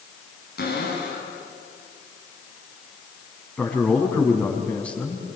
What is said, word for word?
Doctor Holliker would not advance them.